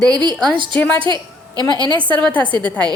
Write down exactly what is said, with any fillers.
દૈવી અંશ જેમાં છે એમાં એને સર્વથા સિદ્ધ થાય.